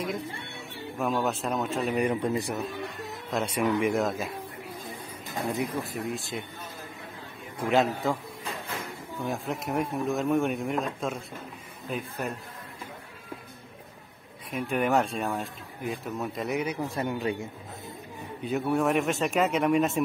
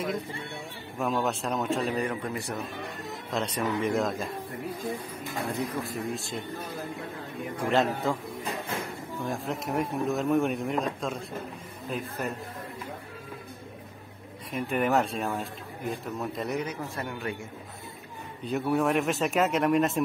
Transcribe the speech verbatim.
Vamos a pasar a mostrarle, me dieron permiso para hacer un video acá. Muy rico, ceviche, curanto, comida fresca, ¿ves? Un lugar muy bonito, miren las torres Eiffel. Gente de mar se llama esto. Y esto es Monte Alegre con San Enrique. Y yo he comido varias veces acá, que también hacen